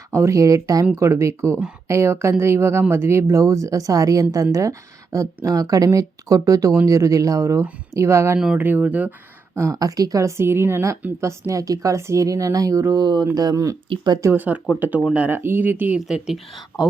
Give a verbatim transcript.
ಅವ್ರು ಹೇಳಿದ ಟೈಮ್ ಕೊಡಬೇಕು. ಯಾಕಂದರೆ ಇವಾಗ ಮದುವೆ ಬ್ಲೌಸ್ ಸಾರಿ ಅಂತಂದ್ರೆ ಕಡಿಮೆ ಕೊಟ್ಟು ತೊಗೊಂಡಿರೋದಿಲ್ಲ ಅವರು. ಇವಾಗ ನೋಡ್ರಿ ಇವ್ರದ್ದು ಅಕ್ಕಿ ಕಾಳು ಸೀರೆನ ಫಸ್ಟ್ನೇ ಅಕ್ಕಿ ಕಾಳು ಸೀರೆನ ಇವರು ಒಂದು ಇಪ್ಪತ್ತೇಳು ಸಾವಿರ ಕೊಟ್ಟು ತೊಗೊಂಡಾರ. ಈ ರೀತಿ ಇರ್ತೈತಿ.